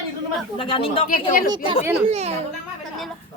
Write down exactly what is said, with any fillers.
Naganing daw kayo.